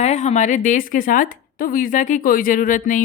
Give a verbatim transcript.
है हमारे देश के साथ, तो वीज़ा की कोई ज़रूरत नहीं